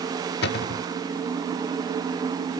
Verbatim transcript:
(no speech)